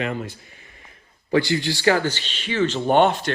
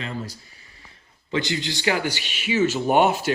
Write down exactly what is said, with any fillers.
families. But you've just got this huge loft